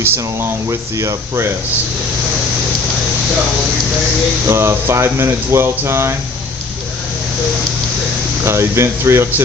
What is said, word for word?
sent along with the uh, press. Uh, five minute dwell time. Uh, event three oh two.